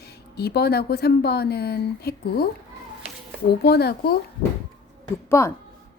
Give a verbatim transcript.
이 번하고 삼 번은 했고 오 번하고 육 번